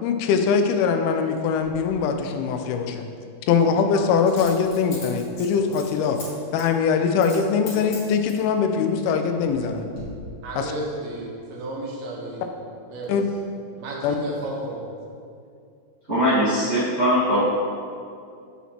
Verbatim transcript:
اون کسایی که دارن منو میکنن بیرون باید توشون مافیا باشن. شماها به سارا تارگت نمیزنید، به جز آتیلا و امیرعلی تارگت نمیزنید، دکتون هم به پیروز تارگت نمیزنید. اصلا تو من یه سیف کنم